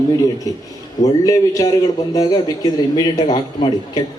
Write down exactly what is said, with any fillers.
Immediately ಒಳ್ಳೆ ವಿಚಾರಗಳು ಬಂದಾಗ ಬೇಕಿದ್ರೆ ಇಮಿಡಿಯೇಟಾಗಿ ಆಕ್ಟ್ ಮಾಡಿ. ಕೆಟ್ಟ